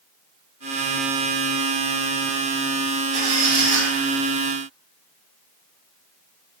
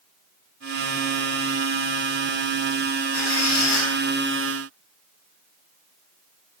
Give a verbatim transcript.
(no speech)